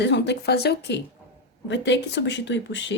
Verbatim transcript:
Vocês vão ter que fazer o quê? Vai ter que substituir por x